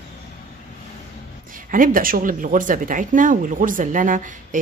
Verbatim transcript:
هنبدأ شغل بالغرزة بتاعتنا، والغرزة اللي انا